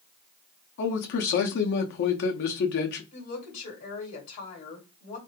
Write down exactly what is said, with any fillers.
Oh, it's precisely my point that Mister Dent. Look at your area tire. What